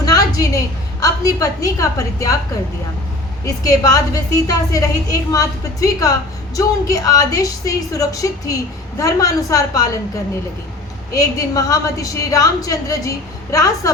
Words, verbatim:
रघुनाथ जी ने अपनी पत्नी का परित्याग कर दिया। इसके बाद वे सीता से रहित एकमात्र पृथ्वी का, जो उनके आदेश से ही सुरक्षित थी, धर्मानुसार पालन करने लगे। एक दिन महामति श्री रामचंद्र जी राजसभा